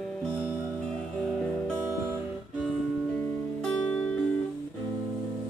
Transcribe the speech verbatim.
(no speech)